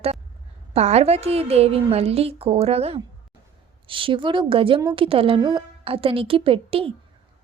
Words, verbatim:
పార్వతీదేవి మళ్ళీ కోరగా శివుడు గజముఖి తలను అతనికి పెట్టి